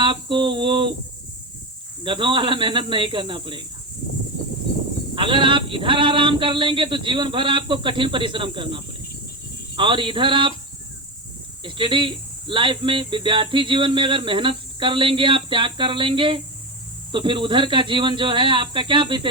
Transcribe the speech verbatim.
आपको वो गधों वाला मेहनत नहीं करना पड़ेगा। अगर आप इधर आराम कर लेंगे तो जीवन भर आपको कठिन परिश्रम करना पड़ेगा। और इधर आप स्टडी लाइफ में, विद्यार्थी जीवन में अगर मेहनत कर लेंगे, आप त्याग कर लेंगे, तो फिर उधर का जीवन जो है आपका क्या बीते